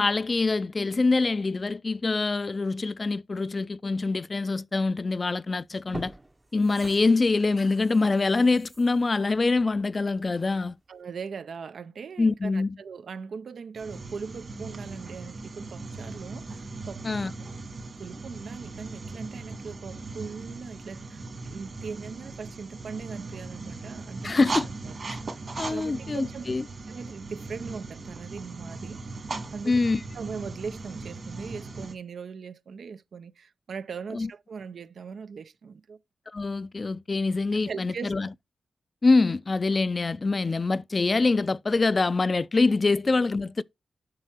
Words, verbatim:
వాళ్ళకి ఇగ తెలిసిందేలెండి. ఇదివరకి ఆహ్, రుచులు కానీ, ఇప్పుడు రుచులకి కొంచెం డిఫరెన్స్ వస్తా ఉంటుంది వాళ్ళకి నచ్చకుండా. ఇంక మనం ఏం చేయలేము. ఎందుకంటే మనం ఎలా నేర్చుకున్నామో అలాగనే వండగలం కదా! అదే గదా! అంటే ఇంకా హ్మ్. నచ్చదు. అనుకుంటూ తింటాడు. పులుపు ఎక్కువుండాలండి ఆయనకి. ఇప్పుడు పప్పుచారులో పప్పు ఆ! పులుపు ఉండాలి. కానీ ఎట్లంటే ఆయనకి ఒక పుల్ల ఇట్లా హ్మ్, తినంగానే ఫస్ట్ చింతపండే కనిపియాలన్నమాట. అంత పులుపుండాలి. ఆ! కాబట్టి ఓకే. కొంచెం ఓకే. టేస్ట్ అనేది డిఫరెంట్‌గా ఉంటది. తనది, మాది. అందుకని హ్మ్. ఇంకా మేము వదిలేసినాం చేసుకుంటే చేసుకొని, ఎన్ని రోజులు చేసుకుంటే చేసుకొని. మన టర్న్ ఓహ్! వచ్చినప్పుడు మనం చేద్దామని వదిలేసినాం ఇంకా. ఓకే. ఓకే. నిజంగా ఈ హెల్ప్ పని తర్వాత చేస్తాం. హ్మ్. అదేలెండి అర్థమైంది. మరి చేయాలి ఇంక తప్పదు గదా! మనం ఎట్లా ఇది చేస్తే వాళ్ళకి నచ్చ